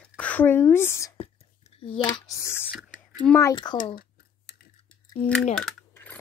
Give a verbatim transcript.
Cruz. Yes. Michael. No.